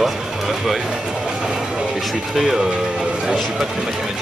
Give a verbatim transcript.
Ouais, ouais. Et je suis très, euh, je suis pas très mathématique.